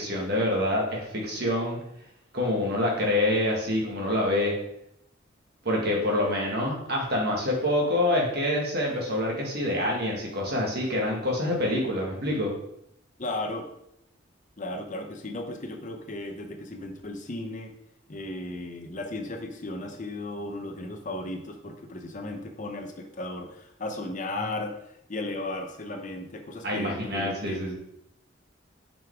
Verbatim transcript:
ficción de verdad es ficción como uno la cree, así como uno la ve. Porque por lo menos hasta no hace poco es que se empezó a hablar que sí de aliens y cosas así, que eran cosas de película, ¿me explico? Claro, claro, claro que sí. No, pues que yo creo que desde que se inventó el cine, eh, la ciencia ficción ha sido uno de los géneros favoritos porque precisamente pone al espectador a soñar y a elevarse la mente a cosas A que, imaginar, que, sí, sí, que, sí.